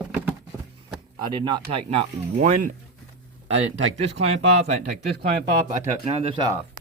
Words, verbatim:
I did not take not one, I didn't take this clamp off, I didn't take this clamp off, I took none of this off.